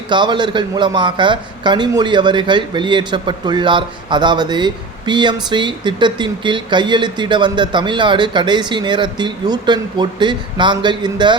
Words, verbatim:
காவலர்கள் மூலமாக கனிமொழி அவர்கள் வெளியேற்றப்பட்டுள்ளார். அதாவது பி எம் ஸ்ரீ திட்டத்தின் கீழ் கையெழுத்திட வந்த தமிழ்நாடு கடைசி நேரத்தில் யூ டர்ன் போட்டு நாங்கள் இந்த